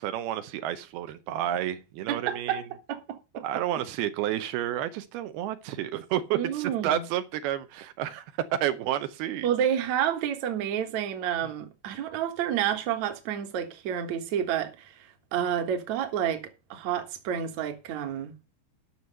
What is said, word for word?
I don't want to see ice floating by. You know what I mean? I don't want to see a glacier. I just don't want to. It's just not something I'm I want to see. Well, they have these amazing, um, I don't know if they're natural hot springs like here in B C, but uh, they've got like hot springs like um,